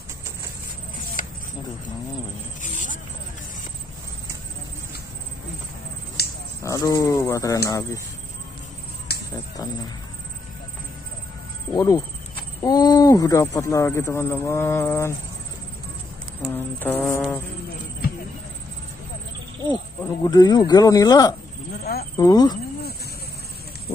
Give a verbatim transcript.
Aduh, mana ini? Aduh, baterai habis. Setan. Waduh. Uh, dapat lagi teman-teman. Mantap. Uh, baru gede juga lo Nila. Bener, ah. Uh.